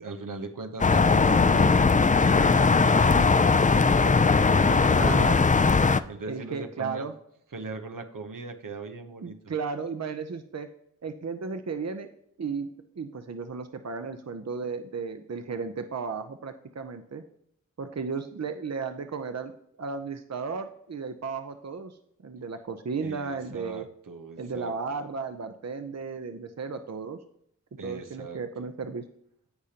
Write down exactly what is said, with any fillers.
al final de cuentas. Entonces, si uno se claro, pelear con la comida, queda bien bonito. Claro, imagínese usted, el cliente es el que viene y, y pues ellos son los que pagan el sueldo de, de, del gerente para abajo prácticamente, porque ellos le, le dan de comer al, al administrador y de ahí para abajo a todos, el de la cocina, exacto, el, de, exacto. el de la barra, el bartender, el mesero, a todos, que todos exacto. tienen que ver con el servicio.